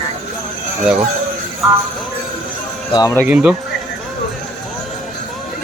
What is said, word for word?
দেখো, তা আমরা কিন্তু